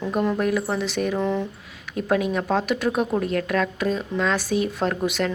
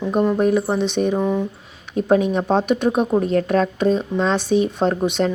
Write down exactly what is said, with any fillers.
உங்கள் மொபைலுக்கு வந்து சேரும். இப்போ நீங்கள் பார்த்துட்ருக்கக்கூடிய டிராக்டரு மேசி ஃபர்குசன்